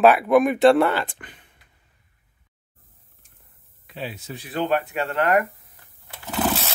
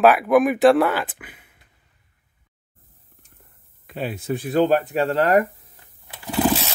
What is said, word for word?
back when we've done that. Okay, so she's all back together now.